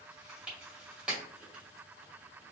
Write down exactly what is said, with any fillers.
(no speech)